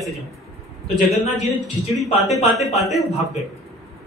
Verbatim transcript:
से जाऊं। तो जगन्नाथ जी ने खिचड़ी पाते पाते पाते भाग गए।